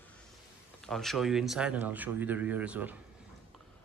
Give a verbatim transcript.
I'll show you inside and I'll show you the rear as well.